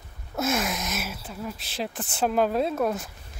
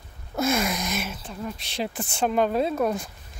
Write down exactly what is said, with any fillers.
Ой, это вообще этот самовыгул.